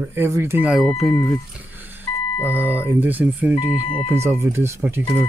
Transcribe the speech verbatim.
Everything I open with uh, in this Infiniti opens up with this particular